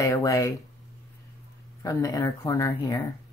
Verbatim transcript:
away from the inner corner here.